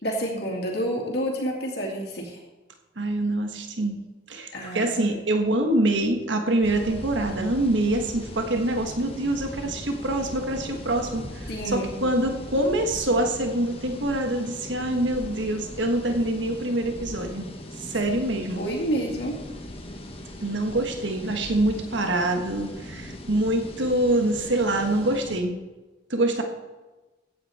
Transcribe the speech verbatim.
Da segunda, do do último episódio em si. Ai, eu não assisti. Porque Ah, assim, eu amei a primeira temporada, amei, assim, ficou aquele negócio, meu Deus, eu quero assistir o próximo, eu quero assistir o próximo. Só que sim. quando começou a segunda temporada, eu disse, ai meu Deus, eu não terminei nem o primeiro episódio. Sério mesmo. Foi mesmo. Não gostei, achei muito parado, muito, sei lá, não gostei. Tu gostou?